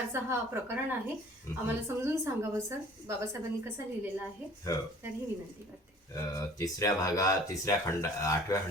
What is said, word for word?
हा प्रकरण आहे, आम्हाला समजून सांगावं सर, बाबासाहेबांनी कसा लिहिलेला आहे, तर ही विनंती करते. तिसऱ्या भागा तिसऱ्या खंड आठव्या